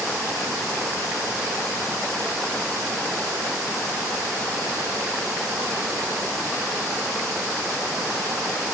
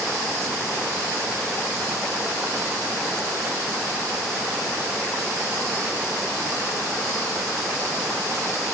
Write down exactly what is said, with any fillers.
(no speech)